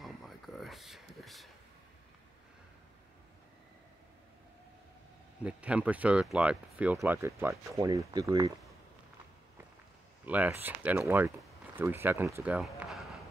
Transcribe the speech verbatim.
Oh my gosh. Yes. The temperature is like, feels like it's like twenty degrees less than it was three seconds ago.